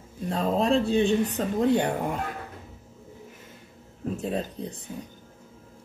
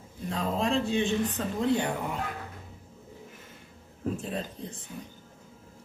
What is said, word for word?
na hora de a gente saborear, ó. Interação.